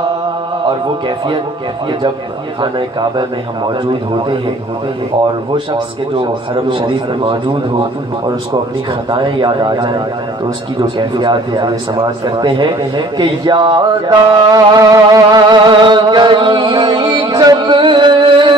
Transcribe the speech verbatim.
और वो कैफियत जब खाना काबा में हम मौजूद होते हैं और वो शख्स के जो हरम शरीफ में मौजूद हो और उसको अपनी खताएं याद आ जाएं तो उसकी जो कैफियत है आगे समाज करते हैं कि याद आ गई जब